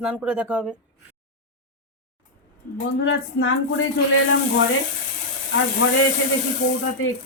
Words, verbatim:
স্নান করে দেখা হবে। বন্ধুরা স্নান করে চলে এলাম ঘরে, আর ঘরে এসে দেখি কৌটাতে